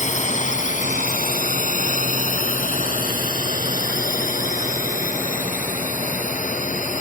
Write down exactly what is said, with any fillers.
(no speech)